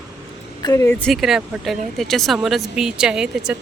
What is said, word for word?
crazy crab hotel आहे, त्याच्यासमोरच beach आहे, त्याच्या